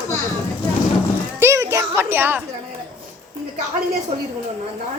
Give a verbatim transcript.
TV game போட்டியா? நீங்க காலையிலே சொல்லிருக்கணும். நான்